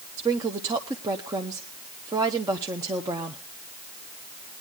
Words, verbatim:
Sprinkle the top with breadcrumbs, fried in butter until brown.